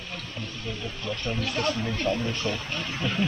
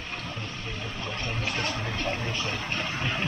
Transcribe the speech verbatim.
Biasa mesti sembunyi tak boleh show.